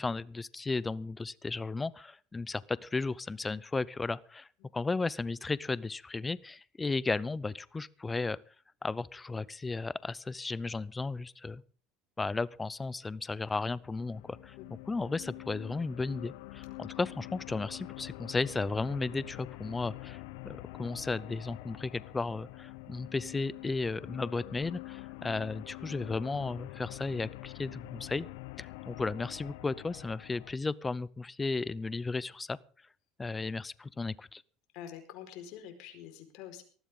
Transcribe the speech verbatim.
enfin de ce qui est dans mon dossier de téléchargement ne me sert pas tous les jours, ça me sert une fois et puis voilà. Donc en vrai, ouais, ça m'éviterait, tu vois, de les supprimer et également, bah, du coup, je pourrais, heu, avoir toujours accès à à ça si jamais j'en ai besoin, juste, heu, bah, là, pour l'instant, ça me servira à rien pour le moment, quoi. Donc ouais, en vrai, ça pourrait être vraiment une bonne idée. En tout cas, franchement, je te remercie pour ces conseils, ça va vraiment m'aider, tu vois, pour moi, heu, commencer à désencombrer quelque part, heu, mon P C et heu, ma boîte mail. Heu, du coup, je vais vraiment, heu, faire ça et appliquer tes conseils. Donc voilà, merci beaucoup à toi, ça m'a fait plaisir de pouvoir me confier et de me livrer sur ça, heu et merci pour ton écoute. Avec grand plaisir et puis hésite pas aussi.